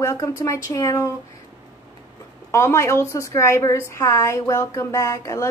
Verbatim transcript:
Welcome to my channel. All my old subscribers, hi, welcome back. I love